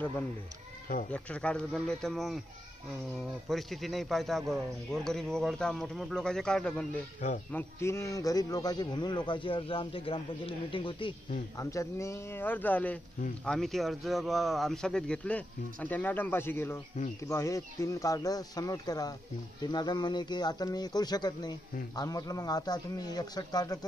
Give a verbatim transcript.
बनले extra card बनले तर मग परिस्थिती नाही पाहता गोरगरीब वगळता मोठे मोठे लोकांचे कार्ड बनले. मग तीन गरीब लोकांची भूमी लोकांची अर्ज आमच्या ग्रामपंचायत मीटिंग होती, आमच्यातनी अर्ज आले. आम्ही ते अर्ज आमसभेत घेतले आणि त्या मॅडम पाशी गेलो की बा हे तीन कार्ड सबमिट करा. ते मॅडम म्हणे की आता मी करू शकत नाही. आम्ही म्हटलं मग आता तुम्ही एकसष्ट कार्ड